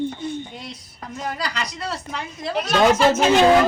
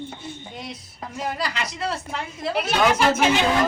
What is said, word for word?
বেশ আমরা হাসি দেবো স্মাইল দেবো।